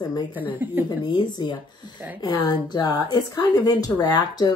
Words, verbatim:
They're making it even easier. Okay. And uh, it's kind of interactive.